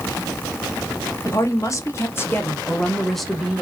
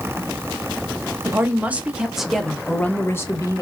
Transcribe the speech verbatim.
The party must be kept together or run the risk of being